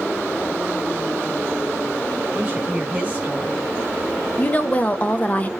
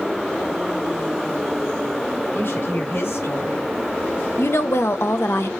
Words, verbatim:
You should hear his story. You know well all that I...